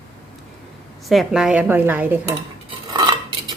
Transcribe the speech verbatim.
แซ่บหลายอร่อยหลายเลยค่ะ